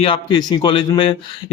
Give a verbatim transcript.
आपके इसी कॉलेज में